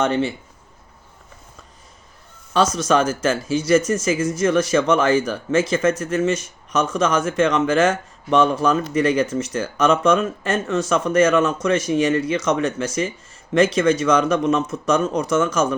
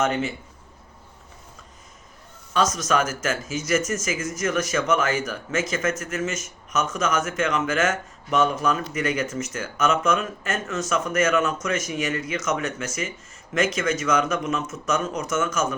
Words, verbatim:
Harimi. Asr-ı Saadet'ten hicretin sekizinci yılı Şevval ayıydı. Mekke fethedilmiş, halkı da Hazreti Peygamber'e bağlılıklarını dile getirmişti. Arapların en ön safında yer alan Kureyş'in yenilgiyi kabul etmesi, Mekke ve civarında bulunan putların ortadan kaldırılması